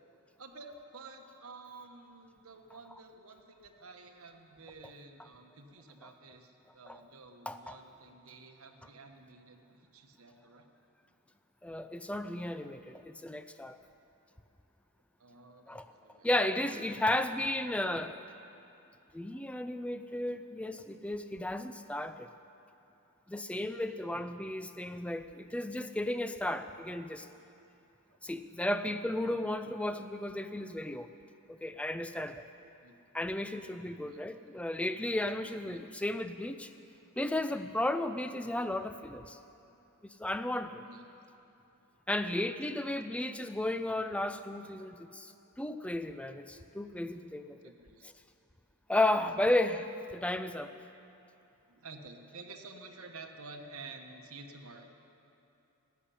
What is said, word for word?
A bit, but um, the one the one thing that I have been um, confused about is uh, the one thing they have reanimated Peach. Is that correct? Uh, it's not reanimated. It's the next arc. Uh, Yeah, it is. It has been uh, reanimated. Yes, it is. It hasn't started. The same with One Piece things. Like it is just getting a start. You can just see. There are people who don't want to watch it because they feel it's very old. Okay, I understand that. Animation should be good, right? Uh, lately, animation is very good. Same with Bleach. Bleach has the problem of Bleach is it has a lot of fillers, which is unwanted. And lately, the way Bleach is going on, last two seasons, it's too crazy, man. It's too crazy to think of it. Ah, by the way, the time is up. Okay. Thank you so much for that one, and see you tomorrow.